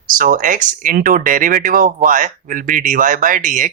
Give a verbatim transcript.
So x into derivative of y will be dy by dx.